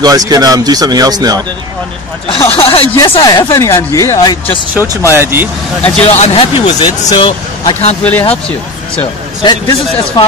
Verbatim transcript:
You guys can um, do something else now. Yes, I have any I D. I just showed you my I D, and you're unhappy with it, so I can't really help you. So that, this is as far